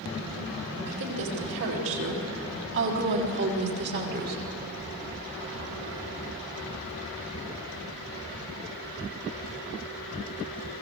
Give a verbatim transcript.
I think that's the carriage now. I'll go and call Mister Saunders.